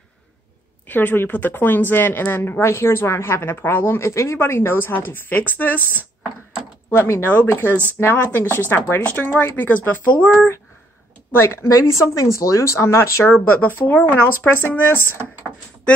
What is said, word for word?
Here's where you put the coins in, and then right here's where I'm having a problem. If anybody knows how to fix this, let me know, because now I think it's just not registering right, because before, like, maybe something's loose, I'm not sure, but before when I was pressing this, this